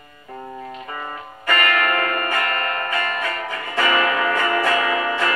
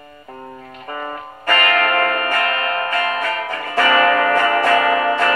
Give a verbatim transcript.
(no speech)